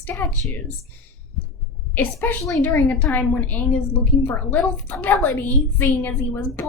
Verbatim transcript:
statues. Especially during a time when Aang is looking for a little stability, seeing as he was